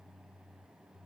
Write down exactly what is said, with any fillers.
(no speech)